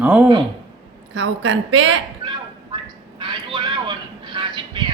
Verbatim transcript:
เอาเข้ากันเป๊ะอายุเล่าห้าสิบแปด